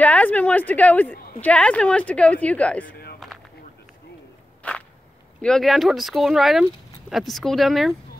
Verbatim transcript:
Jasmine wants to go with Jasmine wants to go with you guys. You want to get down toward the school and ride them at the school down there?